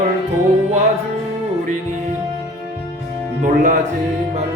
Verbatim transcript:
도와주리니 놀라지 말라.